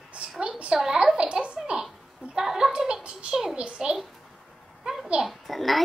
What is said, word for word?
Squeaks all over, doesn't it? You've got a lot of it to chew, you see, haven't you? Is that nice?